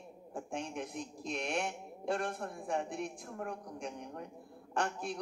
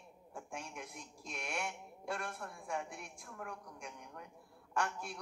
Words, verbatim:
그 땅이 될 수 있기에 여러 선사들이 참으로 건강을 아끼고